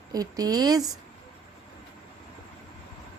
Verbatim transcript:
It is